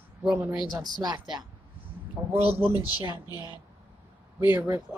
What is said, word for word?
Roman Reigns on SmackDown. A World Women's Champion. Rhea Ripley.